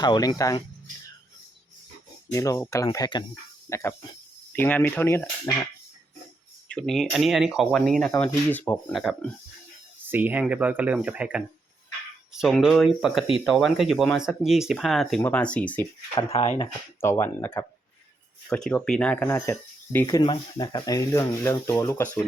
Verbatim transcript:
เข่าเร่งตังนี่เรากำลังแพ็กกันนะครับทีมงานมีเท่านี้แหละนะฮะชุดนี้อันนี้อันนี้ของวันนี้นะครับวันที่ยี่สิบหกนะครับสีแห้งเรียบร้อยก็เริ่มจะแพ็กกันส่งโดยปกติต่อวันก็อยู่ประมาณสักยี่สิบห้าถึงประมาณสี่สิบพันท้ายนะครับต่อวันนะครับก็คิดว่าปีหน้าก็น่าจะดีขึ้นมั้งนะครับในเรื่องเรื่องตัวลูกกระสุน